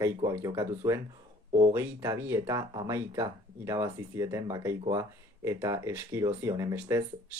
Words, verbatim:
Kaikoak jokatu zuen, hogeita bi eta hamaika irabazi zieten Bakaikoa eta Eskirozi honen bestez